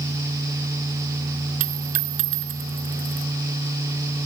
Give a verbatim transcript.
(no speech)